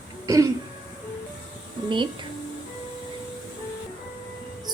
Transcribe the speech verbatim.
meat